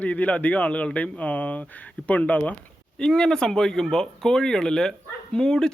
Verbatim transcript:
രീതിയിൽ അധികം ആളുകളുടെയും ഇപ്പോൾ ഉണ്ടാവുക. ഇങ്ങനെ സംഭവിക്കുമ്പോൾ കോഴികളിൽ മൂഡ്